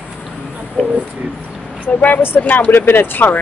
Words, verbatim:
So where we stood now would have been a turret.